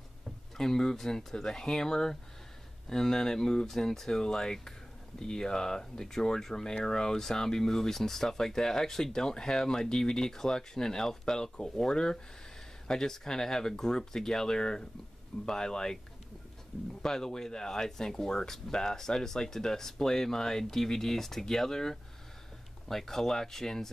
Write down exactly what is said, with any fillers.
and moves into the hammer, and then it moves into like the uh, the George Romero zombie movies and stuff like that. I actually don't have my D V D collection in alphabetical order. I just kind of have it grouped together by like by the way that I think works best. I just like to display my D V Ds together, like collections